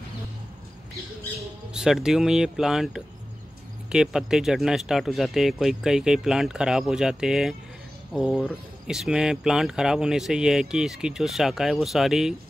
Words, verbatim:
सर्दियों में ये प्लांट के पत्ते झड़ना स्टार्ट हो जाते हैं, कोई कई कई प्लांट ख़राब हो जाते हैं। और इसमें प्लांट ख़राब होने से यह है कि इसकी जो शाखा है वो सारी